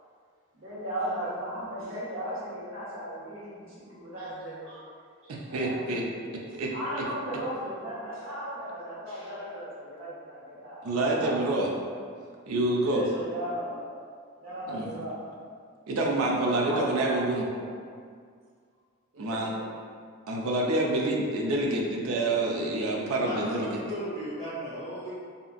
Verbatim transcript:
Delle altre mamme, delle altre di casa con i sicurezze. Ano pero dana sauna dana dana sugari na. Later bro, you go. Ita ko makola ita ko na ko. Ma ancora dia believe delicate, you are part of the delicate.